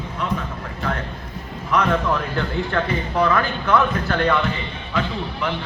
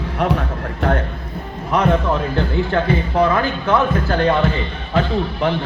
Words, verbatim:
भावना का परिचायक भारत और इंडोनेशिया के पौराणिक काल से चले आ रहे अटूट बंध